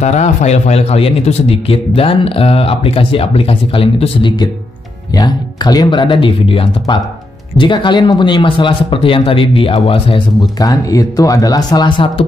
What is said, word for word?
sementara file-file kalian itu sedikit dan aplikasi-aplikasi uh, kalian itu sedikit. Ya, kalian berada di video yang tepat. Jika kalian mempunyai masalah seperti yang tadi di awal saya sebutkan, itu adalah salah satu